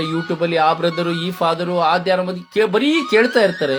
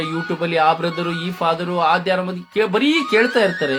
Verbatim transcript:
YouTube ಅಲ್ಲಿ ಆ brother ಈ ಫಾದರು ಆ ಧ್ಯಾನ ಬರೀ ಕೇಳ್ತಾ ಇರ್ತಾರೆ.